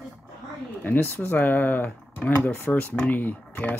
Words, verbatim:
And this was uh, one of their first mini cast